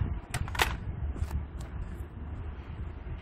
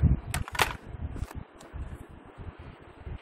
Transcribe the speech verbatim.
(no speech)